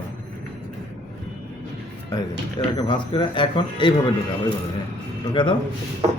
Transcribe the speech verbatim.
এরকম ভাঁজ করে এখন এইভাবে ঢোকাবো, এইভাবে হ্যাঁ ঢোকা দাও।